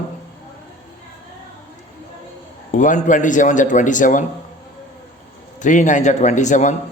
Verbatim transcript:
one twenty seven जा twenty seven, three nine जा twenty seven,